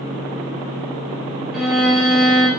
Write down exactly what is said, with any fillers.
(no speech)